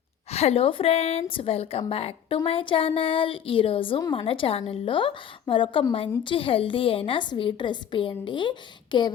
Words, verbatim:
Hello friends, welcome back to my channel. ఈరోజు మన ఛానల్లో మరొక మంచి హెల్దీ అయిన స్వీట్ రెసిపీ అండి. కేవలం